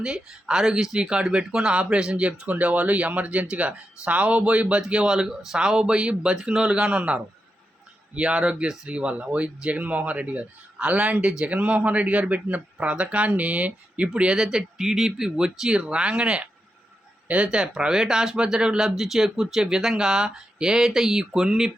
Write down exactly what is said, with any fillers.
Aarogyasri card పెట్టుకొని operation చేయించుకునే వాళ్ళు, ఎమర్జెన్సీగా సావబోయి బతికే వాళ్ళు, సావబోయి బతికిన వాళ్ళు కానీ ఉన్నారు ఈ ఆరోగ్యశ్రీ వల్ల. ఓ జగన్మోహన్ రెడ్డి గారు అలాంటి జగన్మోహన్ రెడ్డి గారు పెట్టిన పథకాన్ని ఇప్పుడు ఏదైతే టీడీపీ వచ్చి రాగానే ఏదైతే ప్రైవేట్ ఆసుపత్రికి లబ్ధి చేకూర్చే విధంగా ఏదైతే ఈ కొన్ని